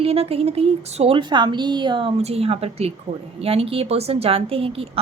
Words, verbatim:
लिए ना कहीं ना कहीं सोल फैमिली मुझे यहाँ पर क्लिक हो रहे हैं, यानी कि ये पर्सन जानते हैं कि